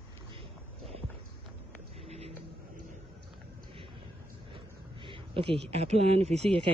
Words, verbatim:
Okay, our plan, if you see, okay.